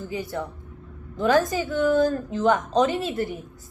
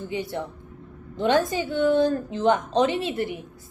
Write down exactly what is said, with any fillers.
두 개죠. 노란색은 유아, 어린이들이